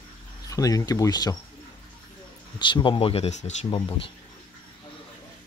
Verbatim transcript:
손에 윤기 보이시죠? 침범벅이가 됐어요. 침범벅이.